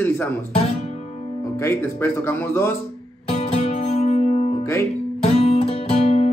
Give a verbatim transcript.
deslizamos, ok, después tocamos dos, ok.